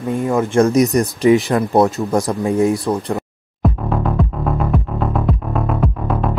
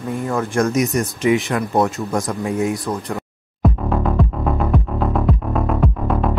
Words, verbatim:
नहीं और जल्दी से स्टेशन पहुंचूं, बस अब मैं यही सोच रहा हूँ।